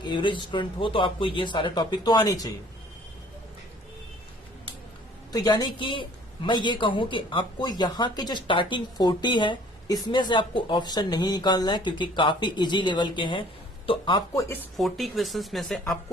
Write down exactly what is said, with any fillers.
Average student हो तो आपको ये सारे टॉपिक तो आने चाहिए। तो यानी कि मैं ये कहूं कि आपको यहाँ के जो स्टार्टिंग चालीस है इसमें से आपको ऑप्शन नहीं निकालना है, क्योंकि काफी इजी लेवल के हैं। तो आपको इस चालीस क्वेश्चंस में से आपको